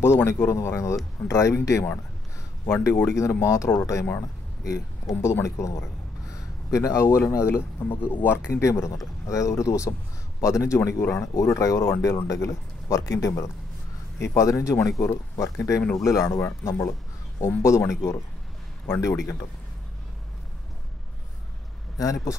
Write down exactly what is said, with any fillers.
ഒമ്പത് മണിക്കൂർ എന്ന് പറയുന്നത് ഡ്രൈവിംഗ് ടൈമാണ്, വണ്ടി ഓടിക്കുന്നതിന് മാത്രമുള്ള ടൈമാണ് ഈ ഒമ്പത് മണിക്കൂർ എന്ന് പറയുന്നത്. പിന്നെ അതുപോലെ തന്നെ അതിൽ നമുക്ക് വർക്കിംഗ് ടൈം വരുന്നുണ്ട്. അതായത് ഒരു ദിവസം പതിനഞ്ച് മണിക്കൂറാണ് ഒരു ഡ്രൈവർ വണ്ടികളുണ്ടെങ്കിൽ വർക്കിംഗ് ടൈം വരുന്നത്. ഈ പതിനഞ്ച് മണിക്കൂർ വർക്കിംഗ് ടൈമിനുള്ളിലാണ് നമ്മൾ ഒമ്പത് മണിക്കൂർ വണ്ടി ഓടിക്കേണ്ടത്. ഞാനിപ്പോൾ